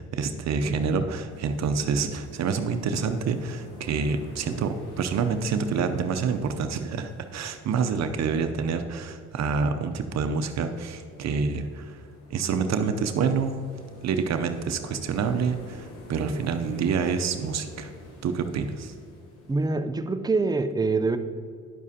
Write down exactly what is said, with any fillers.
este género. Entonces se me hace muy interesante, que siento, personalmente siento que le dan demasiada importancia, más de la que debería tener, a un tipo de música que instrumentalmente es bueno, líricamente es cuestionable, pero al final del día es música. ¿Tú qué opinas? Mira, yo creo que eh, debe